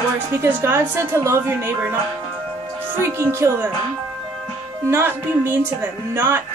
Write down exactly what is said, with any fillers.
works because God said to love your neighbor, not freaking kill them, not be mean to them, not